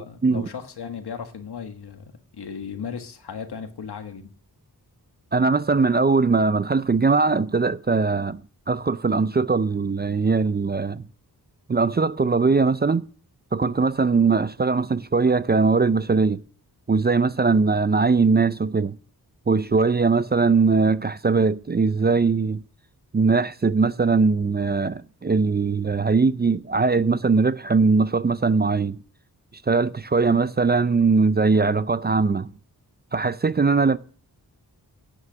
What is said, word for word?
لو مم. شخص يعني بيعرف ان هو ي- ي- يمارس حياته يعني في كل حاجة جدا. انا مثلا من اول ما ما دخلت الجامعه ابتدات آه، ادخل في الانشطه اللي هي ال- الانشطه الطلابيه مثلا. فكنت مثلا اشتغل مثلا شويه كموارد بشريه، وازاي مثلا نعين ناس وكده، وشويه مثلا كحسابات ازاي نحسب مثلا آه، ال... هيجي عائد مثلا ربح من نشاط مثلا معين. اشتغلت شويه مثلا زي علاقات عامه. فحسيت ان انا